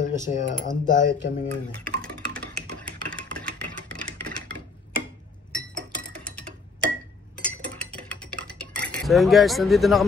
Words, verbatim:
Kasi uh, on diet kami ngayon eh. So yun guys, nandito na kami.